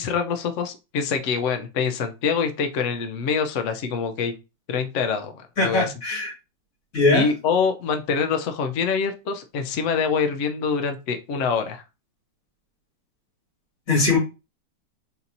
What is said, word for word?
cerrar los ojos, piensa que, bueno, estáis en Santiago y estáis con el medio sol, así como que hay treinta grados, bueno, yeah. Y o mantener los ojos bien abiertos encima de agua hirviendo durante una hora. Encima